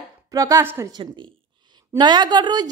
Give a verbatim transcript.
Prakash करिसेंती। Nayagarh